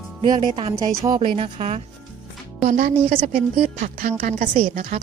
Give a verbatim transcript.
เลือกได้ตามใจชอบเลยนะคะส่วนด้านนี้ก็จะเป็นพืชผักทางการเกษตรนะคะ